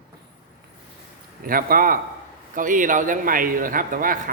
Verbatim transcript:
นะครับก็เก้าอี้เรายังใหม่อยู่นะครับแต่ว่าข